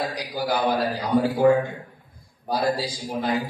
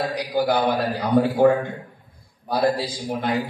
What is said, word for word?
ఎక్కువ కావాలని అమెరికా కూడా అంటాడు. భారతదేశం ఉన్న